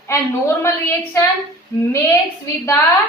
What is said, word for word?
and normal reaction makes with the